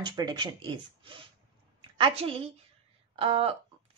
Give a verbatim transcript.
prediction is. Actually, uh,